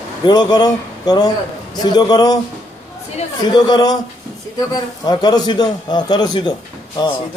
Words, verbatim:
टेढ़ो करो करो सीधो करो सीधो करो सीधो करो हाँ करो सीधो हाँ करो सीधो हाँ